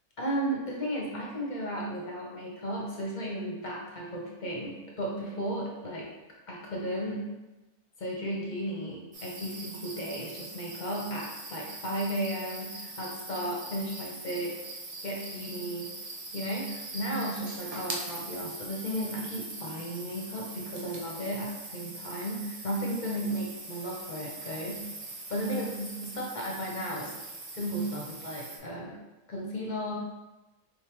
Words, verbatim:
Um, the thing is, I can go out without makeup, so it's not even that type of thing. But before, like, I couldn't. So during uni, every single day is just makeup at like five a m. I'd start, finish by six, get to uni, you know? Now it's just like, oh, I can't be asked. But the thing is, I keep buying makeup because I love it at the same time. Nothing's gonna make my love for it go. But the thing is, the stuff that I buy now is simple stuff. It's like um, concealer,